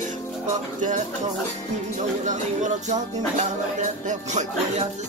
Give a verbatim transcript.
Fuck that, no, you know what I mean, what I'm talking about, that, that part, boy, I just